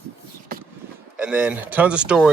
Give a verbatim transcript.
And then tons of storage.